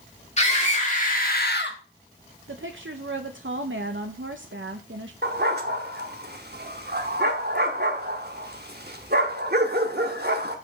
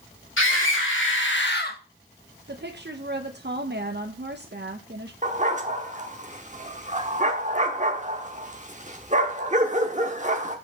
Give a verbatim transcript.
The pictures were of a tall man on horseback in a...